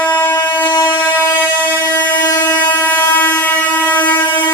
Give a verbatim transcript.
(no speech)